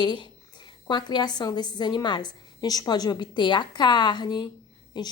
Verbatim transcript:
com a criação desses animais. A gente pode obter a carne,